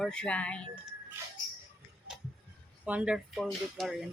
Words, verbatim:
or shine. Wonderful di pa rin.